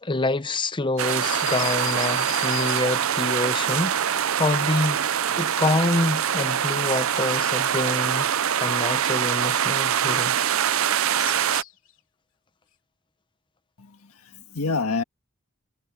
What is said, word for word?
life slows down uh, near the ocean, or the calm uh, blue waters uh, bring a natural emotional healing. Yeah,